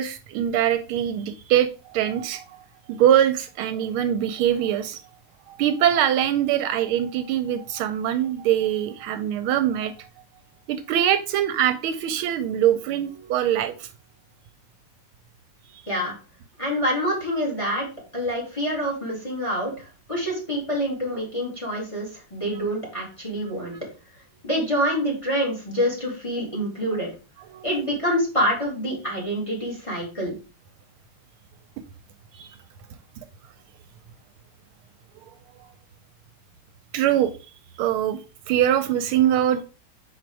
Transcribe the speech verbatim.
indirectly dictate trends, goals, and even behaviors. People align their identity with someone they have never met. It creates an artificial blueprint for life. Yeah. And one more thing is that, like, fear of missing out pushes people into making choices they don't actually want. They join the trends just to feel included. It becomes part of the identity cycle. True, uh, fear of missing out